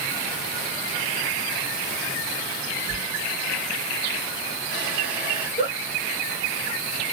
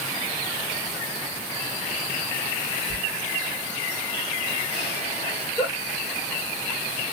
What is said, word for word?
(no speech)